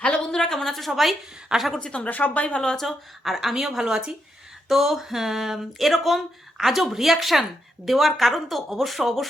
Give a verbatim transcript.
Hello বন্ধুরা, কেমন আছো সবাই? আশা করছি তোমরা সবাই ভালো আছো আর আমিও ভালো আছি। তো এরকম আজব রিয়াকশান দেওয়ার কারণ তো অবশ্য অবশ্য